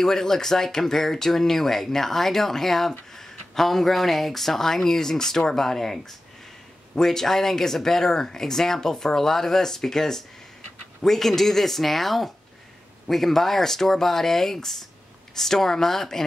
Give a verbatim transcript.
what it looks like compared to a new egg. Now, I don't have homegrown eggs, so I'm using store-bought eggs, which I think is a better example for a lot of us, because we can do this now. We can buy our store-bought eggs, store them up, and